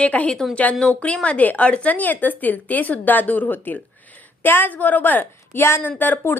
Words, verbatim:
जे काही तुमच्या नोकरीमध्ये अडचणी येत असतील ते सुद्धा दूर होतील। त्याचबरोबर यानंतर पुढ